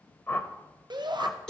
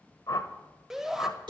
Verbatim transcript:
(no speech)